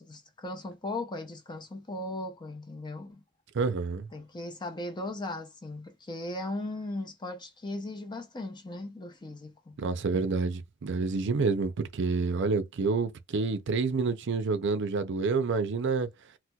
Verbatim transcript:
Cansa um pouco, aí descansa um pouco, entendeu? Aham. Tem que saber dosar, assim, porque é um esporte que exige bastante, né, do físico. Nossa, é verdade. Deve exigir mesmo, porque olha, o que eu fiquei três minutinhos jogando já doeu, imagina.